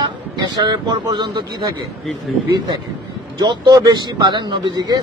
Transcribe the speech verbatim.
এশারের পর পর্যন্ত কি থাকে? বীর থাকে। যত বেশি পারেন নবীজিকে